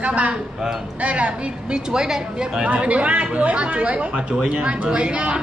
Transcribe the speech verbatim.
Các bạn, vâng. Đây là bi, bi chuối đây, bi, đây, hoa, chuối, hoa, chuối, hoa chuối, hoa chuối nha. Hoa chuối nha.